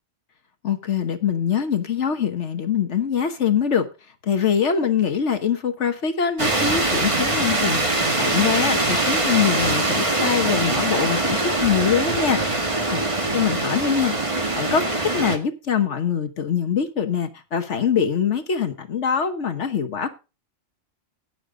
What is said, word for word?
OK, để mình nhớ những cái dấu hiệu này để mình đánh giá xem mới được. Tại vì á, mình nghĩ là infographic á, nó thiếu kiểm chứng an toàn. Bạn bè á, thì khiến cho nhiều người bị sai về não bộ và cảm xúc nhiều luôn á nha. Ừm, cho mình hỏi thêm nha, bạn có cái cách nào giúp cho mọi người tự nhận biết được nè và phản biện mấy cái hình ảnh đó mà nó hiệu quả?